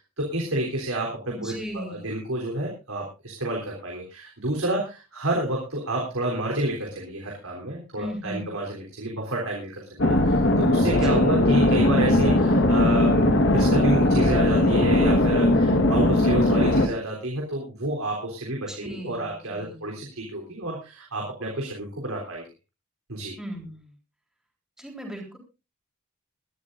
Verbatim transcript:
तो इस तरीके से आप अपने पूरे अ, जी। दिन को जो है आप इस्तेमाल कर पाएँगे। दूसरा, हर वक़्त आप थोड़ा मार्जिन लेकर चलिए हर काम में, थोड़ा हुँ, टाइम का हुँ। मार्जिन लेके चलिए, बफर टाइम लेकर चलिए। तो उससे क्या होगा कि कई बार ऐसी अ, डिस्टर्बिंग चीज़ें आ जाती हैं या फिर आउट ऑफ सिलेबस वाली चीज़ें आ जाती हैं, तो वो आप उससे भी बचेंगी और जी, आपकी आदत जी। थोड़ी-सी ठीक होगी और आप अपने आप के शेड्यूल को बना पाएँगे। जी। हुँ। जी, मैं बिल्कुल